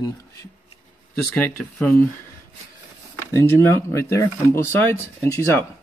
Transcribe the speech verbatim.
and disconnect it from the engine mount right there on both sides, and she's out.